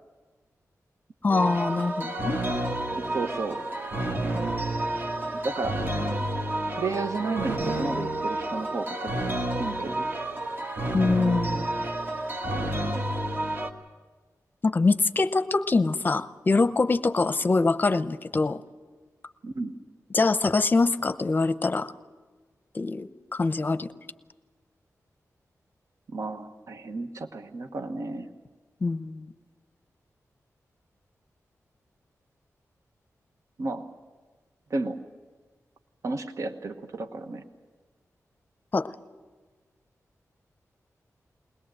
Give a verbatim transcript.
ああ、なるほど。そうそう。だから、プレイヤーじゃないのにそこまで言ってる人の方が多分いいという。うん。なんか見つけた時のさ、喜びとかはすごいわかるんだけど、うん、じゃあ探しますかと言われたらっていう感じはあるよね。まあ、大変っちゃ大変だからね。うん。まあ、でも、楽しくてやってることだからね。そうだね。